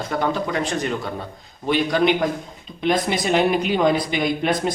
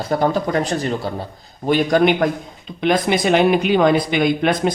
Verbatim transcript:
इसका काम था पोटेंशियल जीरो करना, वो ये कर नहीं पाई, तो प्लस में से लाइन निकली माइनस पे गई, प्लस में